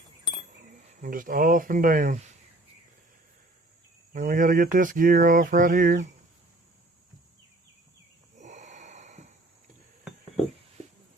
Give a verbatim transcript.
And just off and down. Then we got to get this gear off right here.